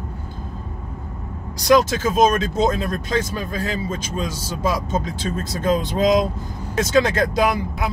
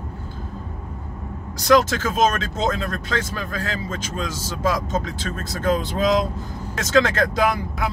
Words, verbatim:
Celtic have already brought in a replacement for him, which was about probably two weeks ago as well. It's going to get done. I'm